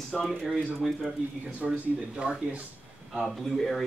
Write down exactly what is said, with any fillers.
Some areas of Winthrop, you, you can sort of see the darkest uh, blue area